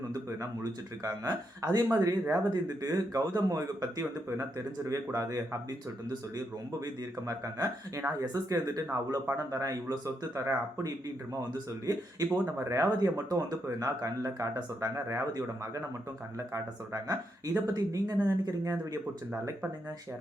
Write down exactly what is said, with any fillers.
வந்து பார்த்தீங்கன்னா முழிச்சிட்டு இருக்காங்க. அதே மாதிரி ரேவதி இருந்துட்டு கௌதம் பற்றி வந்து பார்த்தீங்கன்னா தெரிஞ்சிடவே கூடாது அப்படின்னு சொல்லிட்டு வந்து சொல்லி ரொம்பவே தீர்க்கமாக இருக்காங்க. ஏன்னா எஸ்எஸ்கே வந்துட்டு நான் அவ்வளோ பணம் தரேன், இவ்வளோ சொத்து தரேன், அப்படி இப்படின்றமா வந்து சொல்லி இப்போ நம்ம ரேவதியை மட்டும் வந்து பார்த்தீங்கன்னா கண்ணில் காட்ட சொல்கிறாங்க. ரேவதியோட மகனை மட்டும் கண்ணில் காட்ட சொல்கிறாங்க. இதை பற்றி நீங்கள் என்ன நினைக்கிறீங்க? அந்த வீடியோ பிடிச்சிருந்தா லைக் பண்ணுங்கள், ஷேர்